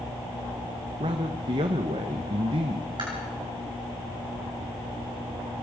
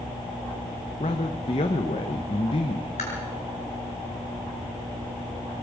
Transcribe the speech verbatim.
Rather the other way, indeed.